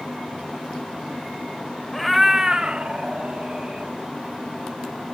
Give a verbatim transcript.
(no speech)